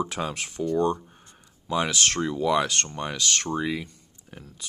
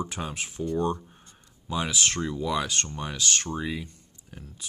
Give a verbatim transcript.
times four minus three y, so minus three, and